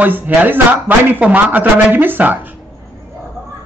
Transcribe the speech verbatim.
realizar vai me informar através de mensagem.